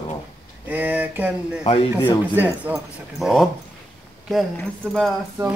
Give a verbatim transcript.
كان كسر كزاز اه كسر كزاز كان هسه بقى